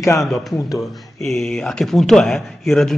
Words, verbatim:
appunto eh, a che punto è il raggiungimento